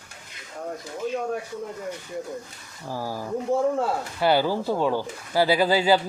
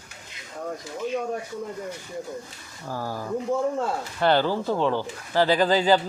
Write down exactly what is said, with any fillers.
হ্যাঁ রুম তো বড় না, দেখা যায় যে